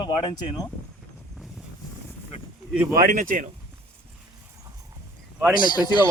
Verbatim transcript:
వాడని చేను, ఇది వాడిన చేను, వాడిన కసిగా